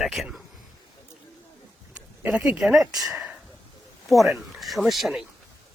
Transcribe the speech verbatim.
দেখেন এটা কি গ্রেনেড? পড়েন, সমস্যা নেই।